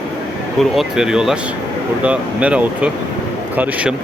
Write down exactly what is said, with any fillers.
Kuru ot veriyorlar. Burada mera otu, karışım.